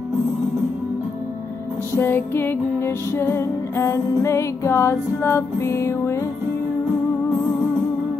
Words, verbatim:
Check ignition and may God's love be with you.